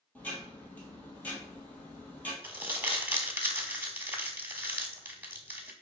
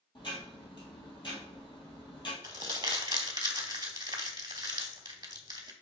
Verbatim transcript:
(no speech)